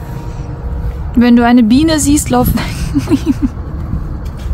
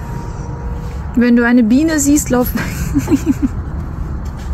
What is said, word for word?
Wenn du eine Biene siehst, lauf...